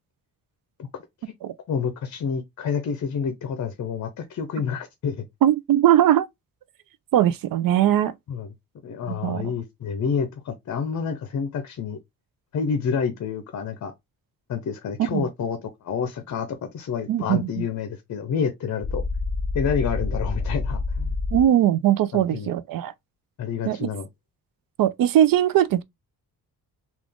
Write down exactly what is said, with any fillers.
僕、結構昔にいっかいだけ伊勢神宮行ったことあるんですけど、もう全く記憶になくて。そうですよね。そうなんですよね。ああ、いいですね。三重とかってあんまなんか選択肢に入りづらいというか、なんか、なんていうんですかね、京うん、都とか大阪とかとすごいうん、うん、バーンって有名ですけど、三重ってなると、え、何があるんだろうみたいなうん、うん本当そうで感じにすよね。なりがでいちなの。そう、伊勢神宮って